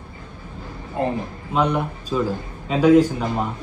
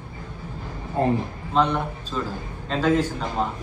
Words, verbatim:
అవును. మళ్ళా చూడు ఎంత చేసిందమ్మా.